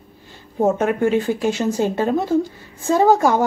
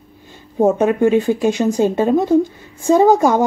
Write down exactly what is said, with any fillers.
water purification सेंटरमधून सर्व गावा